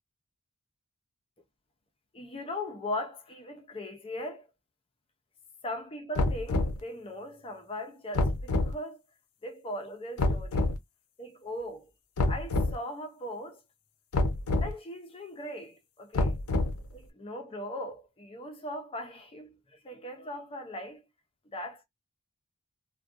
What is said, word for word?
You know what's even crazier? Some people think they know someone just because they follow their story. Like, oh, I saw her post and she's doing great. Okay. Like, no, bro, you saw five seconds of her life. That's